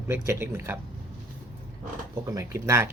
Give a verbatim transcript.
เลขเจ็ดเลขหนึ่งครับพบกันใหม่คลิปหน้า